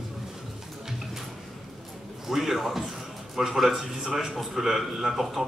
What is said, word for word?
Oui, alors moi je relativiserais, je pense que l'important